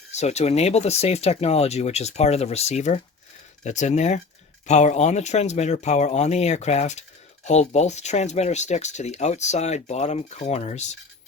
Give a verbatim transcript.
So to enable the safe technology, which is part of the receiver that's in there, power on the transmitter, power on the aircraft, hold both transmitter sticks to the outside bottom corners